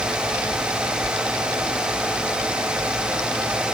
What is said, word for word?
(no speech)